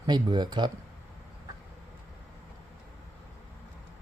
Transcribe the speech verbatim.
ไม่เบื่อครับ